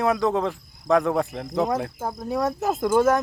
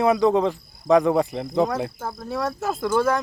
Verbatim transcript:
निवांत दोघं बस बाजू बसला झोपलाय निवांत आपलं निवांत असतं रोज.